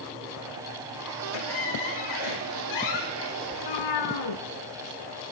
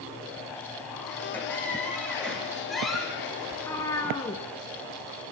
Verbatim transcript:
(no speech)